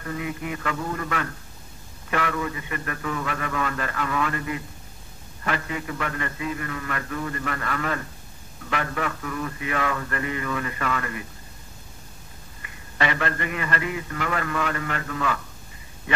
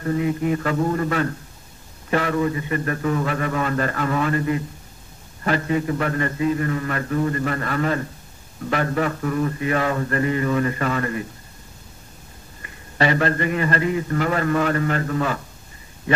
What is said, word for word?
تو نیکی قبول بند چار روز شدت و غضب آن در امان بید هرچی که بد نصیب و مردود بند عمل بدبخت و رو سیاه و ذلیل و نشان بید. ای بزرگی حدیث مور مال مردما